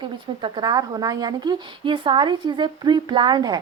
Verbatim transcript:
के बीच में तकरार होना, यानी कि ये सारी चीज़ें प्री प्लान्ड है।